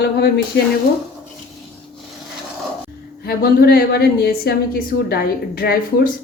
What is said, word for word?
ভালোভাবে মিশিয়ে নেব। হ্যাঁ বন্ধুরা, এবারে নিয়েছি আমি কিছু ড্রাই ড্রাই ফ্রুটস।